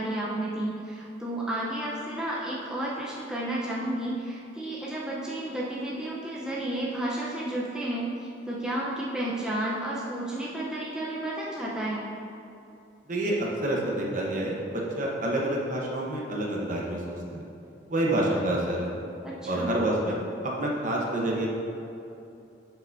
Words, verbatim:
जानकारी आपने दी। तो आगे आपसे ना एक और प्रश्न करना चाहूँगी कि जब बच्चे इन गतिविधियों के ज़रिए भाषा से जुड़ते हैं, तो क्या उनकी पहचान और सोचने का तरीका भी बदल जाता है? देखिए, अक्सर ऐसा देखा गया है, बच्चा अलग-अलग भाषाओं में अलग अंदाज में सोचता है। वही भाषा का असर है और अच्छा। हर भाषा अपना खास नज़रिया